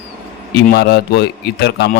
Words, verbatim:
इमारत व इतर कामात